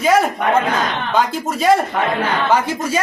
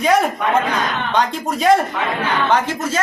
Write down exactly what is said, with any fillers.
jail Bankipur jail Bankipur jail